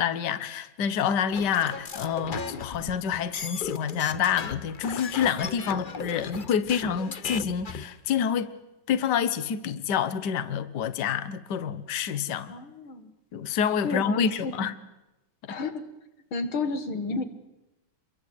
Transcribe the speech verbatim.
大利亚，但是澳大利亚呃好像就还挺喜欢加拿大的，对，就是这两个地方的人会非常进行，经常会被放到一起去比较，就这两个国家的各种事项。虽然我也不知对，道好像是，为什么。嗯，可能都就是移民。